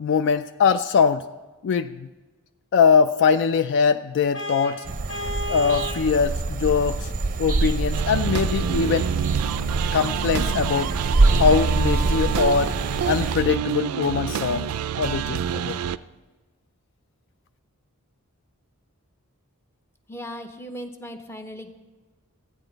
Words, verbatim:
moments or sounds. We uh, finally hear their thoughts, uh, fears, jokes, opinions, and maybe even complaints about how messy or unpredictable humans are. What do you think about it? Yeah, humans might finally